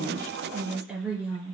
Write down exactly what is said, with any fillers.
I was ever young.